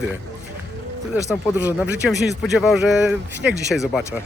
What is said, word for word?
Zresztą podróż. No w życiu bym się nie spodziewał, że śnieg dzisiaj zobaczę.